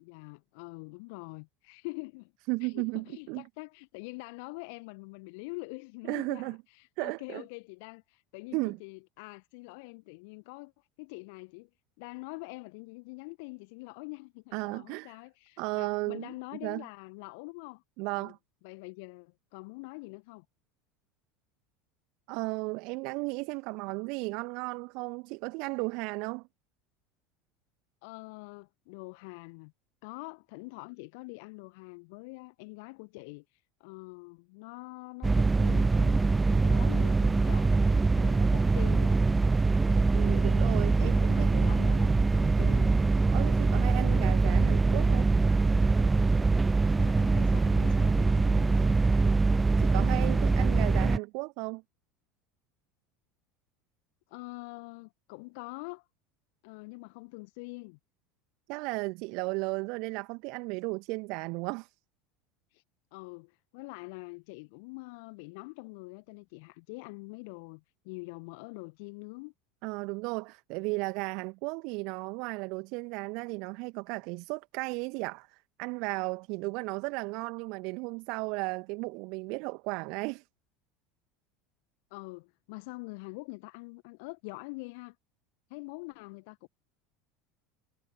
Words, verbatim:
Dạ, ừ đúng rồi. chắc chắc tự nhiên đang nói với em mình mình bị líu lưỡi nói dạ. Ok ok, chị đang tự nhiên chị chị à xin lỗi em, tự nhiên có cái chị này chị đang nói với em mà chị, chị, chị nhắn tin, chị xin lỗi nha. Ờ, Không biết sao ấy. Dạ ờ, mình đang nói đến vâng, là lẩu đúng không? vâng. Vậy vậy giờ còn muốn nói gì nữa không? Ờ, em đang nghĩ xem có món gì ngon ngon không. Chị có thích ăn đồ Hàn không? Ờ, đồ Hàn à? Có, thỉnh thoảng chị có đi ăn đồ Hàn với á, em gái của chị. Ờ, nó nó nó nó healthy, Ừ, đúng rồi, em cũng thích. Ơ, chị có hay ăn gà rán Hàn Quốc không? sao chị? Chị có hay thích ăn gà rán Hàn Quốc không? Ờ, cũng có, ờ, nhưng mà không thường xuyên. Chắc là chị lớn lớn rồi nên là không thích ăn mấy đồ chiên rán đúng không? Ừ, với lại là chị cũng ờ, bị nóng trong người á, cho nên chị hạn chế ăn mấy đồ nhiều dầu mỡ, đồ chiên nướng. Ờ đúng rồi, tại vì là gà Hàn Quốc thì nó ngoài là đồ chiên rán ra thì nó hay có cả cái sốt cay ấy chị ạ. Ăn vào thì đúng là nó rất là ngon nhưng mà đến hôm sau là cái bụng của mình biết hậu quả ngay. Ừ, mà sao người Hàn Quốc người ta ăn ăn ớt giỏi ghê ha, thấy món nào người ta cũng